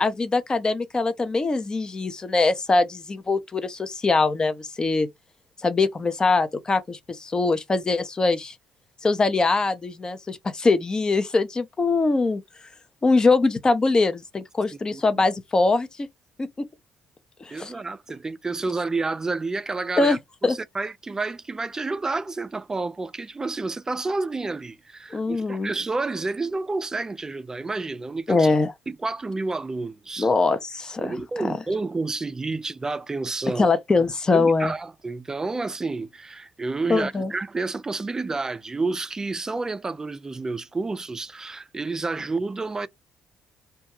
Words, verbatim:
a vida acadêmica, ela também exige isso, né? Essa desenvoltura social, né? Você saber começar a trocar com as pessoas, fazer as suas, seus aliados, né? Suas parcerias. Isso é tipo um, um jogo de tabuleiro. Você tem que construir Sim. sua base forte. Exato. Você tem que ter os seus aliados ali, aquela galera que, você vai, que, vai, que vai te ajudar, de certa forma. Porque, tipo assim, você tá sozinho ali. Uhum. Os professores, eles não conseguem te ajudar. Imagina, a Unicamp é. tem quatro mil alunos. Nossa, eles não vão conseguir te dar atenção. Aquela atenção, é. Então, assim, eu já uhum. descartei essa possibilidade. E os que são orientadores dos meus cursos, eles ajudam, mas